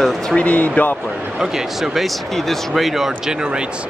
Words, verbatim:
A three D Doppler. Okay, so basically this radar generates